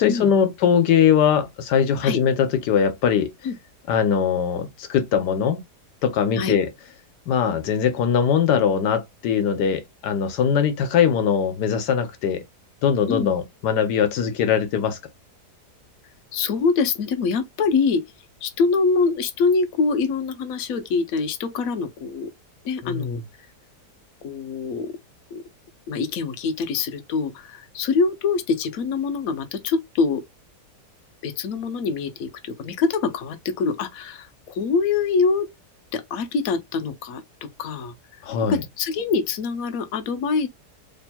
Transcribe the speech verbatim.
際そうん。の陶芸は、最初はい。始めた時はやっぱり、うん。あの、作ったものとか見はい。て、まあ、全然こんなもんだろうなっていうので、あの、そんなに高いものを目指さなくて、どんどんうん。どんどん学びは続けられてますか？そうですね、でもやっぱり、人のも人にこういろんな話を聞いたり、人からのこう、ね、あの、うん。こう、ま、意見を聞いたりすると、それを通して自分のものがまたちょっと別のものに見えていくというか、見方が変わってくる。あ、こういう色ってありだったのかとか、なんかはい。次に繋がるアドバイ